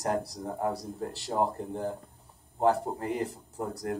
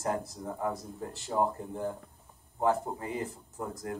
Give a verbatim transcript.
tense, and I was in a bit of shock, and the wife put my earplugs in.